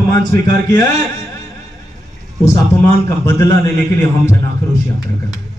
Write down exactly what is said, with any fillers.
अपमान स्वीकार किया है, उस अपमान का बदला लेने के लिए हम जन आक्रोश यात्रा कर रहे हैं।